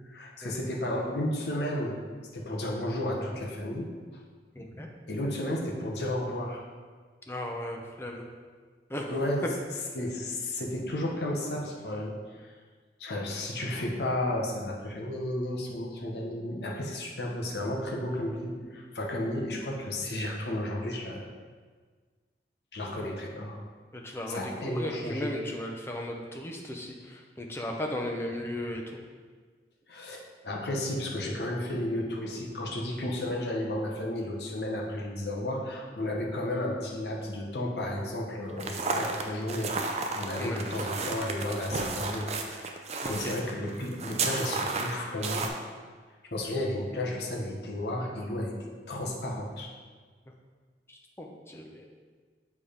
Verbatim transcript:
Parce que c'était pendant une semaine, c'était pour dire bonjour à toute la famille OK. et l'autre semaine, c'était pour dire au revoir. Ah ouais, flemme. Ouais, c c'est c'était toujours comme ça parce que, enfin, parce que si tu le fais pas, ça va après faire: «Gna gna gna, ils sont ils sont gna gna gna». Après c'est super beau, c'est vraiment très beau comme ville, enfin comme île et je crois que si j'y retourne aujourd'hui, je la je la reconnaîtrais pas, quoi. Bah, tu vas Ça a tellement redécouvrir, puis même changé. tu vas le faire en mode touriste aussi. Donc tu iras pas dans les mêmes lieux et tout. Après si, parce que j'ai quand même fait les lieux touristiques. Quand je te dis qu'une semaine j'allais voir ma famille et l'autre semaine après je lui disais au revoir, on avait quand même un petit laps de temps. Par exemple, heu, quatre jours, on allait de Ouais. temps en temps aller voir la Saint-Tropez. Mais c'est vrai que les pl les plages, elles sont ouf pour moi. Je m'en souviens, il y avait une plage de sable, elle était noire et l'eau elle était transparente. Juste pour me tirer.